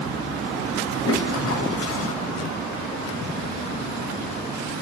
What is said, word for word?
(no speech)